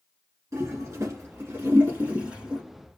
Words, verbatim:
(no speech)